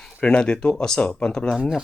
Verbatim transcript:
प्रेरणा देतो असं पंतप्रधानांनी